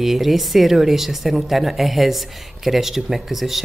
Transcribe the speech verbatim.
részéről, és aztán utána ehhez kerestük meg közösen